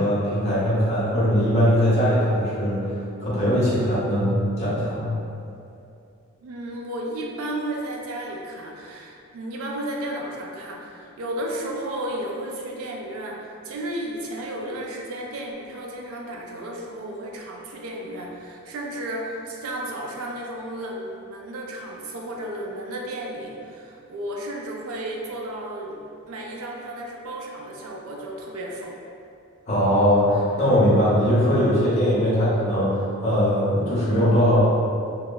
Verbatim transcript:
呃，平台上看，或者一般你在家里看，还是和朋友一起看，能讲一下吗？嗯，我一般会在家里看，嗯，一般会在电脑上看，有的时候也会去电影院。其实以前有一段时间电影票经常打折的时候，我会常去电影院，甚至像早上那种冷门的场次或者冷门的电影，我甚至会做到买一张票但是包场的效果，就特别爽。哦，那我明白了，也就是说有些电影院它可能呃就是没有多少